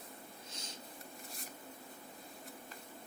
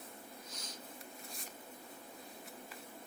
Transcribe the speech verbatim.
(no speech)